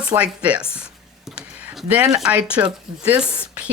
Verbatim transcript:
it's like this. Then I took this piece